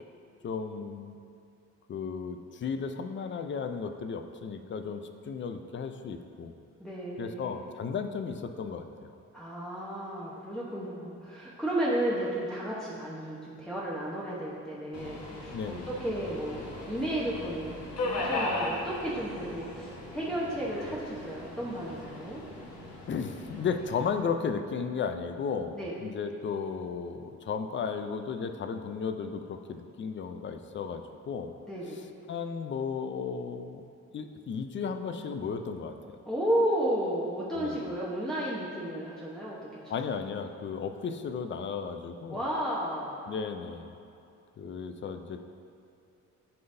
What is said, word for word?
좀 그 주의를 산만하게 하는 것들이 없으니까 좀 집중력 있게 할 수 있고 그래서 네. 장단점이 있었던 것 같아요. 아 그러셨군요. 그러면은 이제 좀 다 같이 많이 좀 대화를 나눠야 될 때는 네. 어떻게 뭐 이메일을 보내 보내셨나요? 어떻게 좀 그 해결책을 찾으셨어요? 어떤 방향으로? 근데 저만 그렇게 느끼는 게 아니고 네. 인제 또 저 말고도 이제 다른 동료들도 그렇게 느낀 경우가 있어 가지고 네네. 한 뭐 일 이 주에 한 번씩은 모였던 것 같아요. 오 어떤 네. 식으로요? 온라인 미팅을 하셨나요? 어떻게 아니요, 하셨어요? 아니요. 그 오피스로 나가 가지고 와. 네네. 그래서 이제